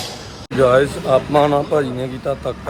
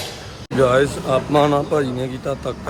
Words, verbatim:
Guys ਆਪਾਂ ਨਾ ਭਾਜੀ ਨੇ ਕੀਤਾ ਧੱਕਾ।